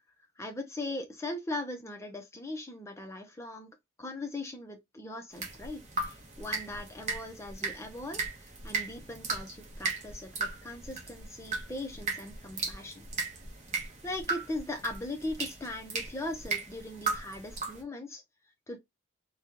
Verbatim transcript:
I would say self love is not a destination but a lifelong conversation with yourself, right? One that evolves as you evolve and deepens as you practice it with consistency, patience, and compassion. Like it is the ability to stand with yourself during the hardest moments, to